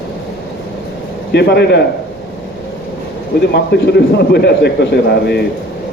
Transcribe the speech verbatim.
কে পারে এটা? ওই যে মাত্রিক শরীফ বই আছে একটা সেরা রে